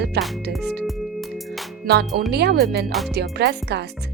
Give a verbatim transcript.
practiced. Not only are women of the oppressed castes